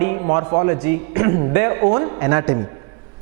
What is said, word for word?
morphology, their own anatomy.